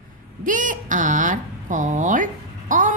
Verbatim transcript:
They are called